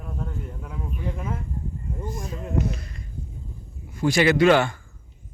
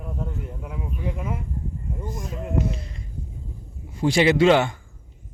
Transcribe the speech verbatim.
Fuisa ke dura.